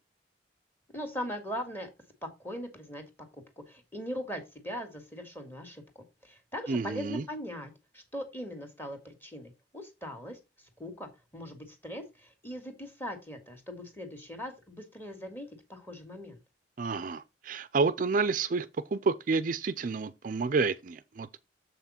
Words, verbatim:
Но самое главное — спокойно признать покупку и не ругать себя за совершенную ошибку. Также полезно Мгм. понять, что именно стало причиной — усталость, скука, может быть, стресс — и записать это, чтобы в следующий раз быстрее заметить похожий момент. Ага. А вот анализ своих покупок я действительно вот помогает мне. Вот